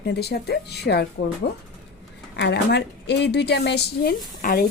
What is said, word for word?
আপনাদের সাথে শেয়ার করব। আর আমার এই দুইটা মেশিন আর